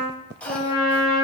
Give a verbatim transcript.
(no speech)